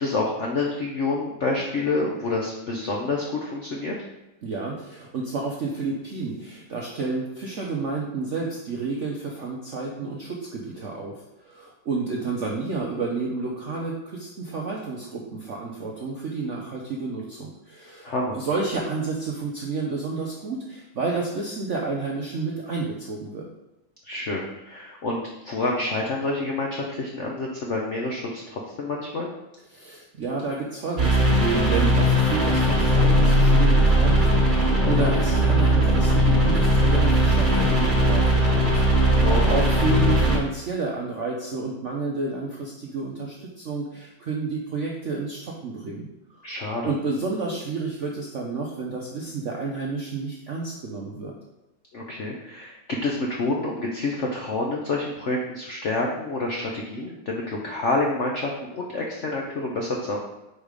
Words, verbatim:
es auch andere Regionen Beispiele, wo das besonders gut funktioniert? Ja, und zwar auf den Philippinen. Da stellen Fischergemeinden selbst die Regeln für Fangzeiten und Schutzgebiete auf. Und in Tansania übernehmen lokale Küstenverwaltungsgruppen Verantwortung für die nachhaltige Nutzung. Hammer. Solche Ansätze funktionieren besonders gut, weil das Wissen der Einheimischen mit einbezogen wird. Schön. Und woran scheitern solche gemeinschaftlichen Ansätze beim Meeresschutz trotzdem manchmal? Ja, da gibt es folgendes Problem, denn oft fehlt das Vertrauen zwischen den Beteiligten oder es kann Interessen nicht wieder Auch Oh, fehlende finanzielle Anreize und mangelnde langfristige Unterstützung können die Projekte ins Stocken bringen. schade. Und besonders schwierig wird es dann noch, wenn das Wissen der Einheimischen nicht ernst genommen wird. Okay. Gibt es Methoden, um gezielt Vertrauen in solchen Projekten zu stärken oder Strategien, damit lokale Gemeinschaften und externe Akteure besser zusammenarbeiten?